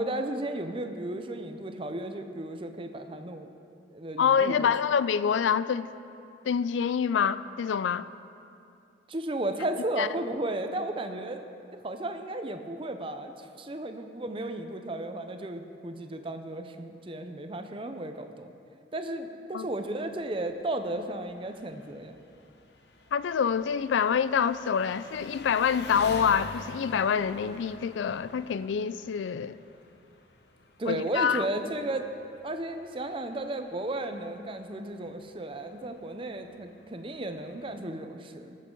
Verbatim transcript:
大家之前有没有比如说引渡条约，就比如说可以把它弄哦，你就把它弄到美国，然后蹲蹲监狱吗？这种吗？就是我猜测会不会，但我感觉好像应该也不会吧。是会，如果没有引渡条约的话，那就估计就当做是这件事没发生，我也搞不懂。但是但是我觉得这也道德上应该谴责呀。他这种就一百万一到手了，是一百万刀啊，不是一百万人民币，这个他肯定是。对，我也觉得这个，而且想想他在国外能干出这种事来，在国内他肯定也能干出这种事。